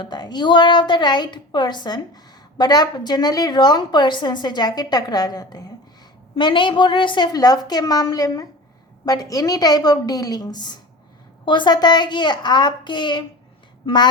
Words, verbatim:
होता है। You are of the right person, but आप जनरली रॉन्ग पर्सन से जाके टकरा जाते हैं। मैं नहीं बोल रही सिर्फ लव के मामले में, but any type of dealings. हो सकता है कि आपके